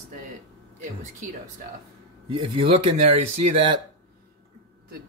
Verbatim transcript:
that it was keto stuff. If you look in there, you see that. The